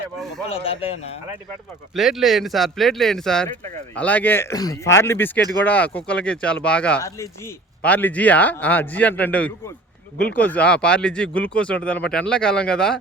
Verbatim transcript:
ప్లేట్లు వేయండి సార్, ప్లేట్లు వేయండి సార్. అలాగే పార్లీ బిస్కెట్ కూడా కుక్కలకి చాలా బాగా. పార్లీ జీయా జీ అంటే గ్లూకోజ్, పార్లీ జీ గ్లూకోజ్ ఉంటుంది అనమాట. ఎండాకాలం కదా,